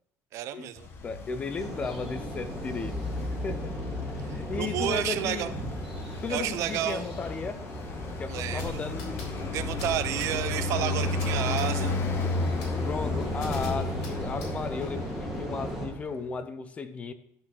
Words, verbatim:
Era mesmo. Eu nem lembrava desse set direito. No E tu Mu eu lembra acho legal. que. Tu Eu lembra acho que, que tinha legal. montaria? Que a pessoa ficava Lembro. andando. Demontaria, eu ia falar agora que tinha asa. Pronto, a asa. Ave Maria, eu lembro que tinha uma asa nível um, a de morceguinho.